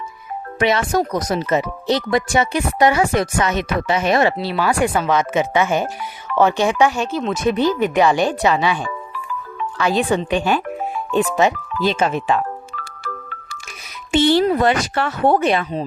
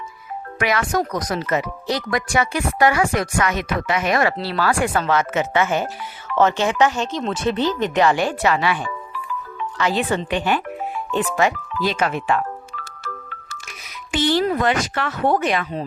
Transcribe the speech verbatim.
प्रयासों को सुनकर एक बच्चा किस तरह से उत्साहित होता है और अपनी माँ से संवाद करता है और कहता है कि मुझे भी विद्यालय जाना है। आइए सुनते हैं इस पर ये कविता। तीन वर्ष का हो गया हूँ